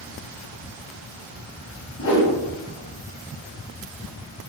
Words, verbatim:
(no speech)